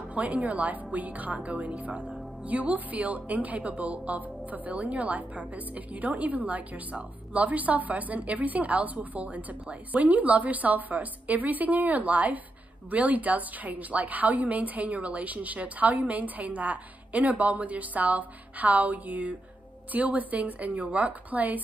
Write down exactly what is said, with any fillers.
point in your life where you can't go any further. You will feel incapable of fulfilling your life purpose if you don't even like yourself. Love yourself first and everything else will fall into place. When you love yourself first, everything in your life really does change, like how you maintain your relationships, how you maintain that inner bond with yourself, how you deal with things in your workplace,